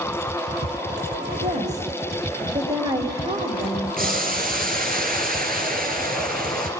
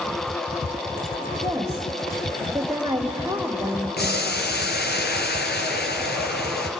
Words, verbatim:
Yes, but then I recall when it was